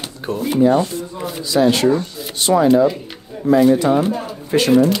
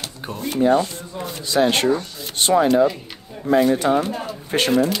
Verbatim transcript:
Cool. Meowth, Sandshrew, Swinub, Magneton, Fisherman,